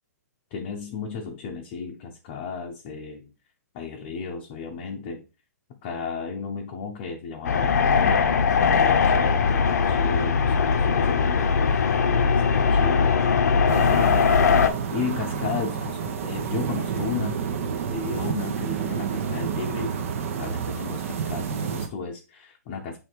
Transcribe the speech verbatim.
Tienes muchas opciones, sí, cascadas, eh, hay ríos, obviamente. Acá hay uno muy común que se llama Guatapé, que es eh, muy chill, tú sabes, ir a hacer deportes, estar chill, eh, y cascadas, pues, eh, yo conozco una, he ido a una que es la cascada del Tigre, acá tenemos dos cascadas, entonces tú ves una cascada